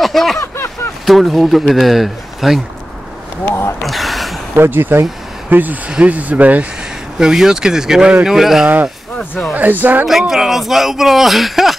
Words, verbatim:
Don't hold it with the thing. What? What do you think? Whose is, whose is the best? Well, yours because it's good. Look right? You know at that. that. Is that Big brother's little brother.